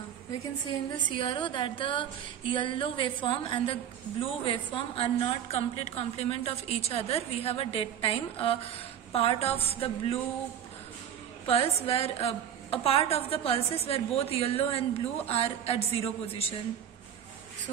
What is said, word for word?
We can see in the C R O that the yellow waveform and the blue waveform are not complete complement of each other. We have a dead time, a part of the blue pulse where uh, a part of the pulses where both yellow and blue are at zero position.